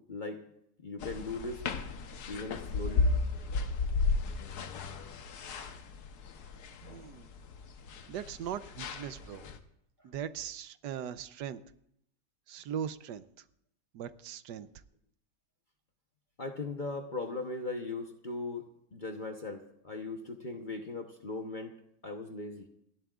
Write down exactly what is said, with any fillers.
Like you can do this even slowly. That's not weakness, bro. That's uh, strength. Slow strength, but strength. I think the problem is I used to judge myself. I used to think waking up slow meant I was lazy.